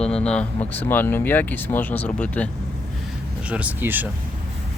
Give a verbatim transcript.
На максимальну м'якість можна зробити жорсткіше.